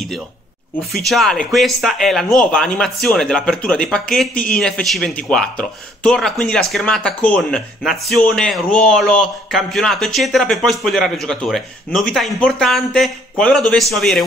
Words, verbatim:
video. Ufficiale, questa è la nuova animazione dell'apertura dei pacchetti in F C ventiquattro. Torna quindi la schermata con nazione, ruolo, campionato eccetera per poi spoilerare il giocatore. Novità importante, qualora dovessimo avere